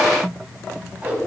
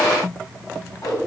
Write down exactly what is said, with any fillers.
(no speech)